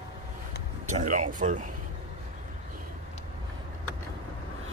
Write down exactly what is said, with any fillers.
Turn it on first.